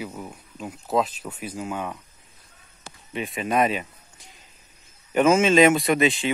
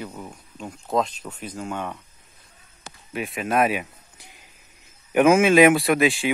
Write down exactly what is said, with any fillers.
De um corte que eu fiz numa bifenária. Eu não me lembro se eu deixei